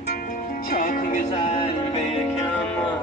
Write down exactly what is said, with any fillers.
Çok güzel bir yağmur.